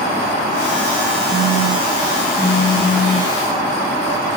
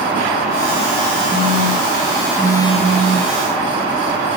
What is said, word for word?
(no speech)